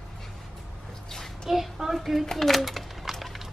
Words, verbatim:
Yeah, I'll do it.